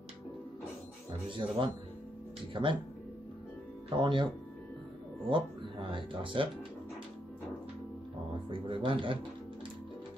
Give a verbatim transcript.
Where's the other one? Did you come in? Come on, you. Whoop. Right, that's it. Oh, if we would have went then.